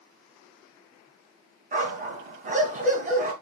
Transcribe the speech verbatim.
(no speech)